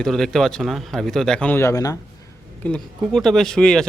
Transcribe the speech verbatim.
ভিতরে দেখতে পাচ্ছ না, আর ভিতরে দেখানো যাবে না, কিন্তু কুকুরটা বেশ শুয়েই আছে।